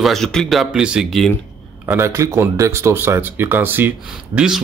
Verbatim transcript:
If I should click that place again and I click on desktop site, you can see this